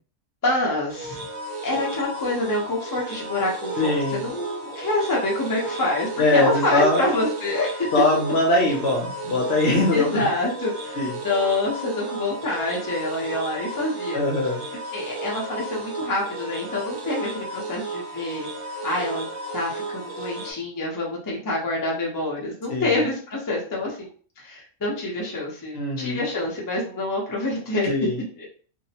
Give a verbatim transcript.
Mas era aquela coisa, né, o conforto de morar com os outros, você Sim. não quer saber como é que faz, porque É, ela você faz pra só você. só manda aí, vó, bota aí no Exato. sim. Nossa, eu tô com vontade, aí ela ia lá e fazia. Aham. Porque ela faleceu muito rápido, né, então não teve aquele processo de ver: "Ai, ela tá ficando doentinha, vamos tentar guardar memórias", não teve Sim. esse processo, então assim, não tive a chance. Tive a Uhum. chance, mas não aproveitei. Sim.